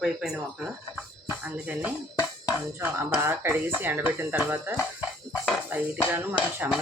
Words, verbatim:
ఎక్కువైపోయిన మొక్కలు, అందుకని కొంచెం బాగా కడిగేసి ఎండబెట్టిన తర్వాత లైట్గాను మనం చెమ్మ